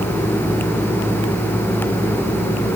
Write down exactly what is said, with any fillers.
(no speech)